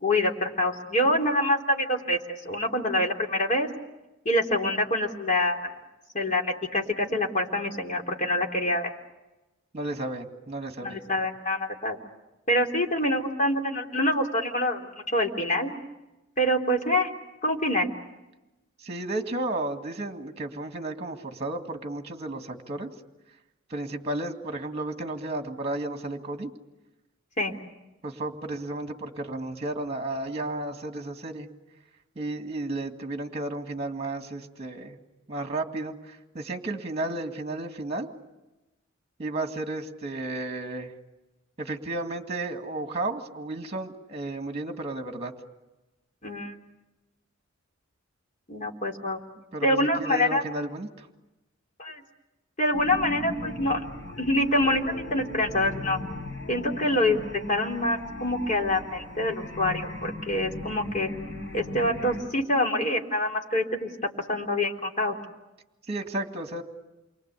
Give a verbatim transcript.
Uy, doctor House, yo nada más la vi dos veces. Uno cuando la vi la primera vez y la segunda cuando se la, se la metí casi casi a la fuerza a mi señor porque no la quería ver. No le sabe, no le No le sabe. sabe, no, no le sabe. Pero sí, terminó gustándole. No, no nos gustó ninguno mucho el final, pero pues, eh, fue un final. Sí, de hecho, dicen que fue un final como forzado porque muchos de los actores principales, por ejemplo, ves que en la última temporada ya no sale Cody, Sí, pues fue precisamente porque renunciaron a, a ya hacer esa serie y, y le tuvieron que dar un final más, este, más rápido. Decían que el final, el final, el final iba a ser, este, efectivamente, o House o Wilson eh, muriendo, pero de verdad. mm, no, pues, wow. Pero De pues alguna aquí le dieron un manera, final bonito. pues, de alguna manera, pues no, ni tan bonito ni tan esperanzador, no. Siento que lo dejaron más como que a la mente del usuario, porque es como que este vato sí se va a morir, nada más que ahorita se está pasando bien con House. Sí, exacto, o sea,